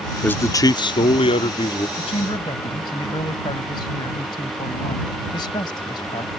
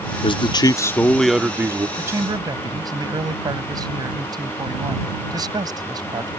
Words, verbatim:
As the chief slowly uttered these words, the Chamber of Deputies in the early part of this year, eighteen forty-one, discussed this project